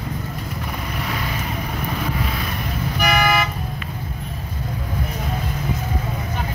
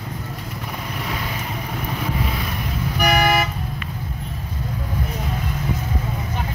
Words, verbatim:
(no speech)